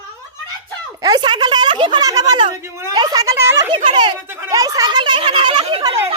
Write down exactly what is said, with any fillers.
এই সাইকেলটা এলো কি করে আগে বলো এই সাইকেলটা এলো কি করে এই সাইকেলটা এখানে এলো কি করে